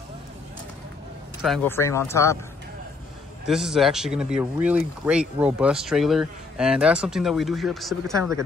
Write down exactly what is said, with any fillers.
Triangle frame on top. This is actually going to be a really great, robust trailer. And that's something that we do here at Pacifica Tires, like a